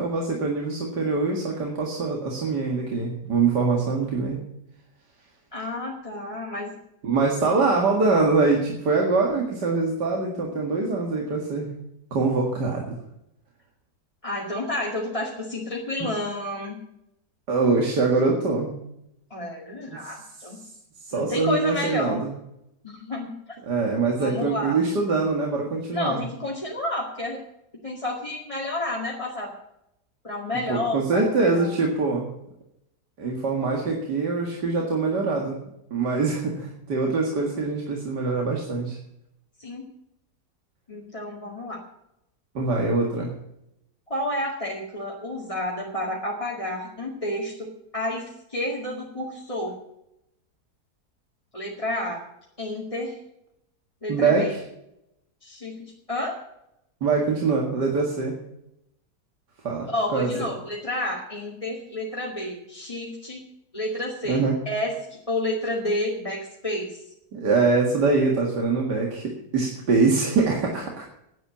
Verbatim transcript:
Eu passei para nível superior, só que eu não posso assumir ainda que vou me formar só ano que vem. Ah, tá. Mas Mas tá lá, rodando. Aí, tipo, foi agora que saiu o resultado, então tem dois anos aí pra ser convocado. Ah, então tá. Então tu tá, tipo assim, tranquilão. Oxe, agora eu tô. É, já. Então, Só não tem sobre coisa melhor. vacinado. É, mas aí Vamos tranquilo lá. estudando, né? Bora Não, tem que continuar. continuar, porque tem só que melhorar, né? Passar para um Com, com melhor, para um certeza, bom. tipo, informática aqui eu acho que eu já tô melhorado. Mas tem outras coisas que a gente precisa melhorar bastante. Sim. Então, vamos lá. Vai, outra. Qual é a tecla usada para apagar um texto à esquerda do cursor? Letra A, Enter. Letra B, Back, Shift. Hã? vai, continua. Letra C. Fala, Ó, qual vou é a de novo. C? Letra A, Enter. Letra B, Shift. Letra C, Uhum. Esc. Ou letra D, Backspace. É essa daí, eu tava esperando o back. Space.